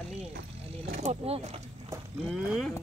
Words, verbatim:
อันนี้อันนี้มันกดเลยอืม